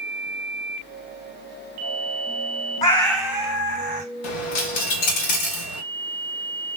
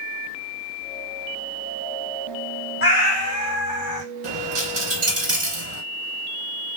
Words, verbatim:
(no speech)